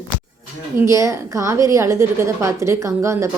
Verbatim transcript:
இங்கே காவேரி அழுது இருக்கிறத பார்த்துட்டு கங்கா அந்த